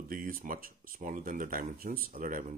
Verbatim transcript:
D is much smaller than the dimensions, other dimensions.